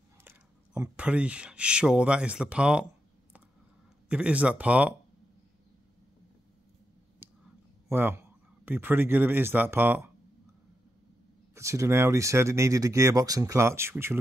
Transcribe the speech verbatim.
I'm pretty sure that is the part. If it is that part, well, it'd be pretty good if it is that part, considering Audi said it needed a gearbox and clutch, which will